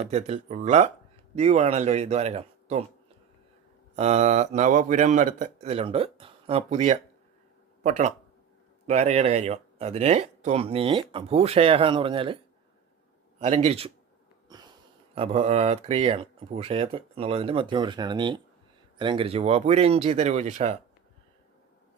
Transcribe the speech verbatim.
മധ്യത്തിൽ ഉള്ള ദ്വീപാണല്ലോ ഈ ദ്വാരകം. തും നവപുരം നടത്ത ഇതിലുണ്ട് ആ പുതിയ പട്ടണം ദ്വാരകയുടെ കാര്യമാണ്. അതിനെ ത്വം നീ അഭൂഷയ എന്ന് പറഞ്ഞാൽ അലങ്കരിച്ചു, അഭ ക്രിയയാണ്. അഭൂഷയത്ത് എന്നുള്ളതിൻ്റെ മധ്യമപുരുഷനാണ്. നീ അലങ്കരിച്ചു. വപുരഞ്ജിത രോജിഷ